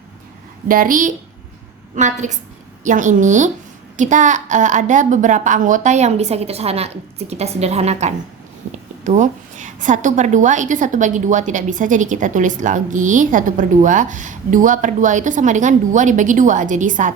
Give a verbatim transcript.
Dari matriks yang ini kita uh, ada beberapa anggota yang bisa kita sederhana, kita sederhanakan. Yaitu satu per dua itu satu bagi dua tidak bisa, jadi kita tulis lagi satu per dua. Dua per dua itu sama dengan dua dibagi dua, jadi satu